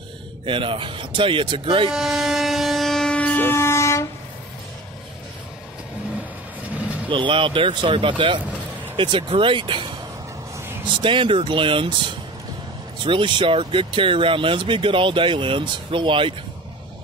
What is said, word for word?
And uh, I'll tell you, it's a great, so, a little loud there, sorry about that. It's a great standard lens. It's really sharp, good carry around lens. It'll be a good all day lens, real light.